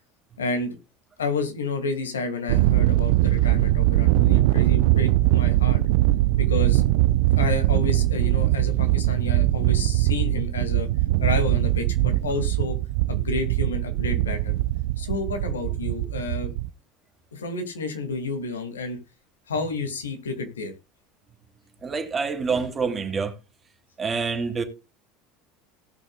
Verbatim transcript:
And I was, you know, really sad when I heard about the retirement of Virat Kohli. It really break my heart because I always, uh, you know, as a Pakistani, I always seen him as a rival on the pitch, but also a great human, a great batter. So, what about you? Uh, from which nation do you belong, and how you see cricket there? Like I belong from India, and